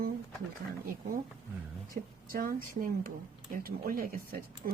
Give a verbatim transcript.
금강이고 음. 집전 신행부 얘를 좀 올려야겠어요.